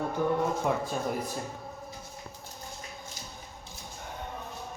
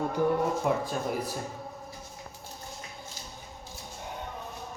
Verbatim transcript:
তো খরচা হয়েছে।